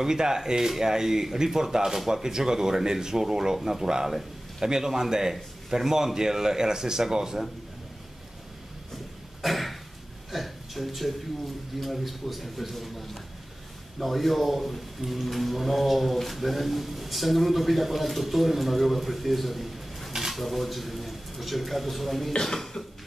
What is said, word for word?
Novità e hai riportato qualche giocatore nel suo ruolo naturale. La mia domanda è, per Montiel è la stessa cosa? Eh, c'è più di una risposta in questa domanda. No, io mh, non ho, essendo venuto qui da quarantotto ore non avevo la pretesa di, di stravolgere niente, ho cercato solamente